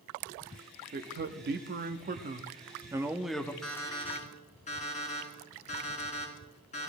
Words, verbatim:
It cut deeper and quicker, and only about...